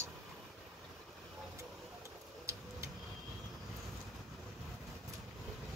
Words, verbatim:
(no speech)